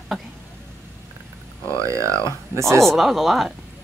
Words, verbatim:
Okay. Oh yeah, this oh, is. Oh, that was a lot.